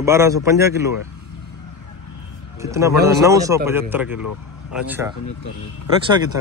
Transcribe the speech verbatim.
बारह सौ पंजा किलो है। कितना बड़ा? नौ सौ पचहत्तर किलो। अच्छा, रक्षा कितना?